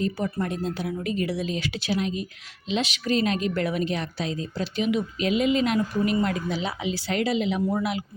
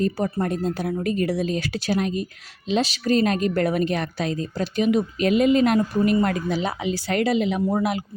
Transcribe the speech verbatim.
Repot ಮಾಡಿದ ನಂತರ ನೋಡಿ ಗಿಡದಲ್ಲಿ ಎಷ್ಟು ಚೆನ್ನಾಗಿ ಲಶ್ ಗ್ರೀನಾಗಿ ಬೆಳವಣಿಗೆ ಆಗ್ತಾ ಇದೆ. ಪ್ರತಿಯೊಂದು ಎಲ್ಲೆಲ್ಲಿ ನಾನು ಪ್ರೂನಿಂಗ್ ಮಾಡಿದ್ನಲ್ಲ ಅಲ್ಲಿ ಸೈಡಲ್ಲೆಲ್ಲ ಮೂರ್ನಾಲ್ಕು